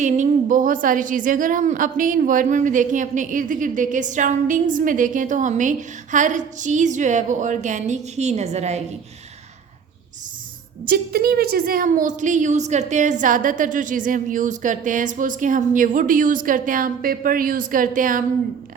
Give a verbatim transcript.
Cleaning, बहुत सारी चीज़ें अगर हम अपने इन्वायरमेंट में देखें, अपने इर्द गिर्द देखें, सराउंडिंग्स में देखें तो हमें हर चीज़ जो है वो ऑर्गेनिक ही नज़र आएगी। जितनी भी चीज़ें हम मोस्टली यूज़ करते हैं, ज़्यादातर जो चीज़ें हम यूज़ करते हैं, सपोज़ कि हम ये वुड यूज़ करते हैं, हम पेपर यूज़ करते हैं, हम